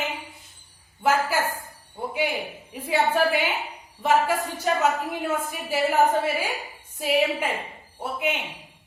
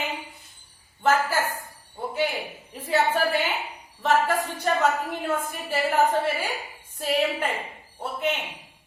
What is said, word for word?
workers. Okay, if you observe a workers which are working in your street, they will also wear a same type. Okay,